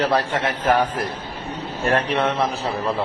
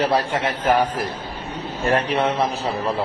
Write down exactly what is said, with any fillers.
বাচ্চা কাচ্চা আছে, এরা কিভাবে মানুষ হবে বলো?